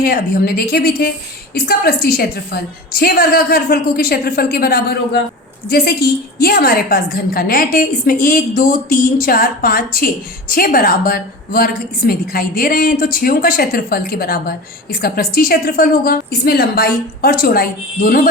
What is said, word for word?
है, अभी हमने देखे भी थे। इसका पृष्ठीय क्षेत्रफल छह वर्गाकार फलकों के क्षेत्रफल के बराबर होगा। जैसे कि ये हमारे पास घन का नेट है, इसमें एक दो तीन चार पाँच छः छः बराबर वर्ग इसमें दिखाई दे रहे हैं, तो छहों का क्षेत्रफल के बराबर इसका पृष्ठीय क्षेत्रफल होगा। इसमें लंबाई और चौड़ाई दोनों